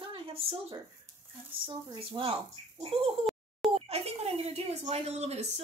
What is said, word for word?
Oh, I have silver. I have silver as well. Ooh, I think what I'm going to do is wind a little bit of silver.